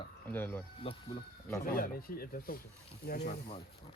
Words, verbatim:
Andiamo allora. No, no. No, no.